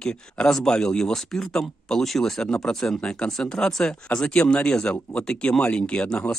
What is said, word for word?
разбавил его спиртом, получилась однопроцентная концентрация, а затем нарезал вот такие маленькие одноглазые